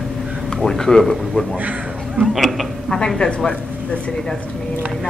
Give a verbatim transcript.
We could, but we wouldn't want to. I think that's what the city does to me anyway. No,